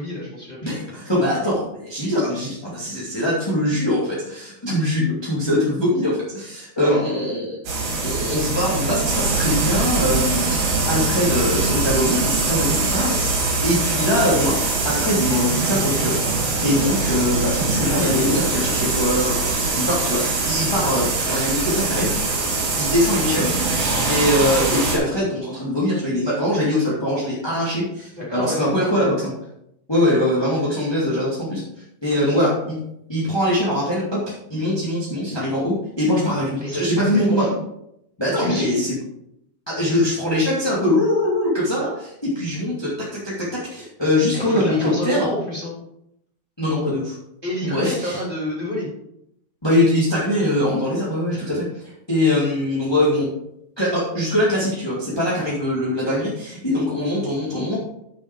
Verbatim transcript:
Oui, là, je m'en souviens plus. Non, mais attends, j'y viens, j'y viens. C'est, c'est là tout le jus, en fait. Tout le jus, tout, c'est là tout le vomi, en fait. Euh, on, on, on se bat, on passe, ça se passe très bien. Euh, Alfred, son antagoniste, ça se passe. Et puis là, euh, bon, après, ils vont tout ça, donc. Euh, et donc, euh, bah, forcément, il y a des gens qui a cherché quoi. Il part, tu vois. Il part, euh, il descend l'échelle. Et, euh, et puis Alfred, bon, en train de vomir, tu vois, il est pas vraiment, j'allais au sol, vraiment, je l'ai arraché. Alors, c'est ma première fois la boxe. Hein. Ouais, ouais, euh, vraiment, boxe anglaise, j'adore ça en plus. Et euh, donc voilà, il, il prend à l'échelle, en rappel, hop, il monte, il monte, il monte, il arrive en haut, et moi je pars, je j'ai pas fait mon combat. Bah attends, mais c'est. Ah, je, je prends l'échelle, c'est un peu comme ça, et puis je monte, tac, tac, tac, tac, tac, euh, jusqu'en haut de l'hélicoptère. En plus, hein. Non, non, pas de ouf. Et l'hélicoptère est en train de, de voler. Bah, il était stagné euh, dans les arbres, ouais, ouais, tout à fait. Et euh, donc, ouais, bon, jusque-là, classique, tu vois, c'est pas là qu'arrive le, le, la dinguerie. Et donc, on monte, on monte, on monte.